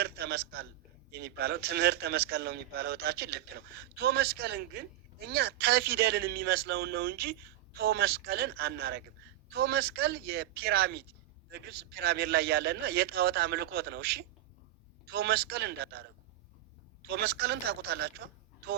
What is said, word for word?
ትምህርተ መስቀል የሚባለው ትምህርተ መስቀል ነው የሚባለው እህታችን ልክ ነው። ቶ መስቀልን ግን እኛ ተፊደልን የሚመስለውን ነው እንጂ ቶ መስቀልን አናረግም። ቶ መስቀል የፒራሚድ በግብጽ ፒራሚድ ላይ ያለና የጣዖት አምልኮት ነው። እሺ ቶ መስቀል እንዳታረጉ። ቶ መስቀልን ታውቁታላችሁ?